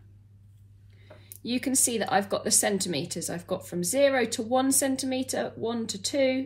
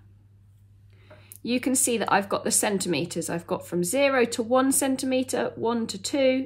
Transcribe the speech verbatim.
You can see that I've got the centimetres. I've got from zero to one centimetre, one to two,